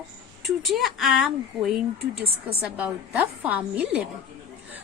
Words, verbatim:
Today I am going to discuss about the Fermi level.